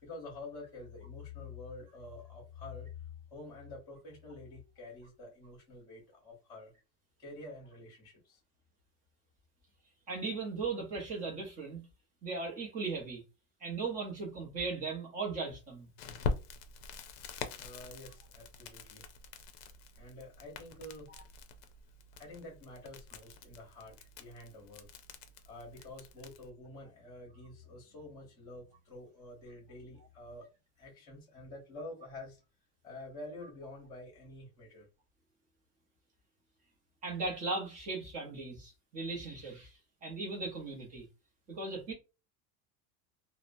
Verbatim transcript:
because the housewife has the emotional world uh, of her home, and the professional lady carries the emotional weight of her career and relationships. And even though the pressures are different, they are equally heavy, and no one should compare them or judge them. Uh, yes, absolutely. And uh, I think uh, I think that matters most in the heart behind the work, uh, because both a woman uh, gives uh, so much love through uh, their daily uh, actions, and that love has uh, valued beyond by any measure. And that love shapes families, relationships, and even the community. Because the people